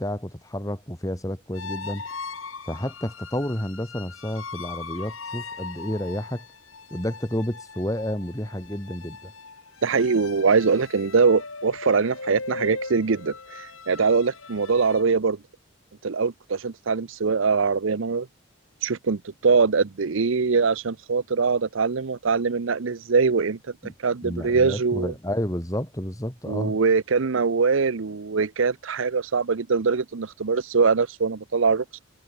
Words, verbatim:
بتاعك وتتحرك وفيها ثبات كويس جدا. فحتى في تطور الهندسة نفسها في العربيات شوف قد ايه ريحك واداك تجربة سواقة مريحة جدا جدا. ده حقيقي، وعايز اقول لك ان ده وفر علينا في حياتنا حاجات كتير جدا. يعني تعال اقول لك في موضوع العربيه برضه، انت الاول كنت عشان تتعلم السواقه على عربيه مانوال، شوف كنت بتقعد قد ايه عشان خاطر اقعد اتعلم واتعلم النقل ازاي وامتى اتك على الدبرياج نقلات و... و... ايوه بالظبط بالظبط اه. وكان موال، وكانت حاجه صعبه جدا لدرجه ان اختبار السواقه نفسه وانا بطلع الرخصه